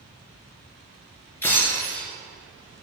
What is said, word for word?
(no speech)